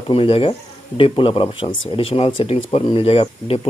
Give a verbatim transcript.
आपको मिल जाएगा डेडपूल अपर ऑप्शन से। एडिशनल सेटिंग्स पर मिल जाएगा डेडपूल